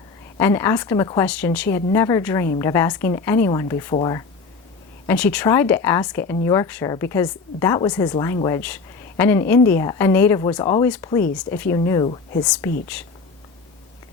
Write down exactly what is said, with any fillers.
and asked him a question she had never dreamed of asking anyone before. And she tried to ask it in Yorkshire because that was his language, and in India a native was always pleased if you knew his speech.